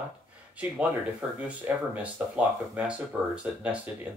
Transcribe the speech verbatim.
She'd wondered if her goose ever missed the flock of massive birds that nested in